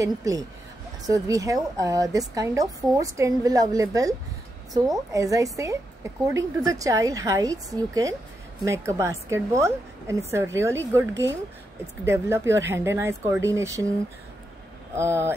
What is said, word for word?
in play. So we have uh, this kind of forced end will available. So as I say, according to the child heights, you can make a basketball, and it's a really good game. It's develop your hand and eyes coordination, uh,